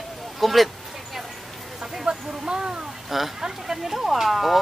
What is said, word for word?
Komplit. Tapi buat guru mah kan ceketnya doang. Oh.